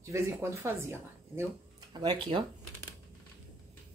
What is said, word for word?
De vez em quando fazia lá, entendeu? Agora aqui, ó.